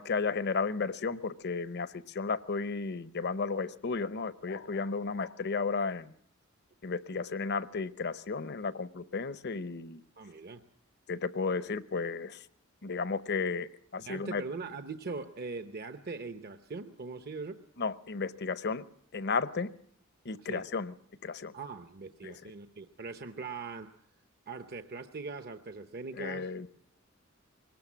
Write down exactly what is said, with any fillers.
que haya generado inversión, porque mi afición la estoy llevando a los estudios, ¿no? Estoy estudiando una maestría ahora en investigación en arte y creación en la Complutense y, ah, mira. ¿qué te puedo decir? Pues, digamos que ha sido arte, una... Perdona, ¿has dicho eh, de arte e interacción? ¿Cómo ha sido eso? No, investigación en arte y sí. creación, y creación. Ah, investigación. Sí, sí. Pero es en plan artes plásticas, artes escénicas... Eh,